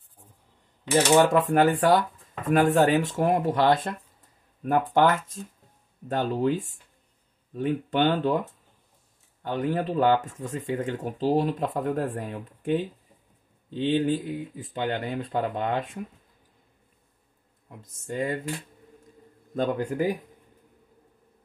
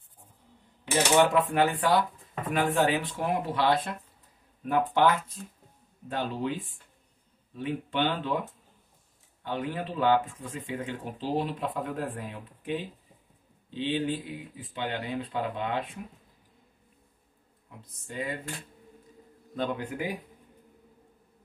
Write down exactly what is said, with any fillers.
E agora, para finalizar, finalizaremos com a borracha na parte da luz, limpando, ó, a linha do lápis que você fez aquele contorno para fazer o desenho, ok? E espalharemos para baixo. Observe. Dá para perceber?